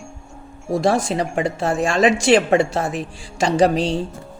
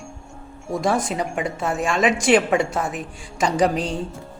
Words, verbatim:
உதாசீனப்படுத்தாதே, அலட்சியப்படுத்தாதே தங்கமே.